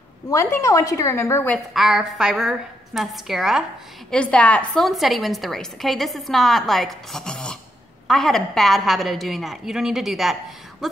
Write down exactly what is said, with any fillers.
One thing I want you to remember with our fiber mascara is that slow and steady wins the race, okay? This is not like, I had a bad habit of doing that. You don't need to do that.